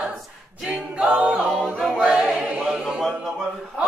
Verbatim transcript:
Jingle all the way.